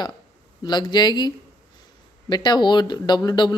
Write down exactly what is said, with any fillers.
लग जाएगी बेटा। वो डब्ल्यू डब्ल्यू